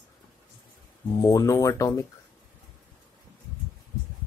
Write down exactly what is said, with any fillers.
Monoatomic.